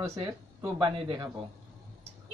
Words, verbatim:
Top বানিয়ে দেখাবো।